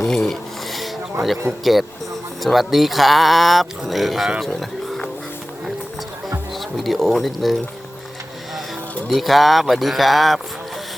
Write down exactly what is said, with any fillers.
นี่มาจากภูเก็ตสวัสดีครับนี่ช่วยๆนะวิดีโอนิดนึงสวัสดีครับสวัสดีครับ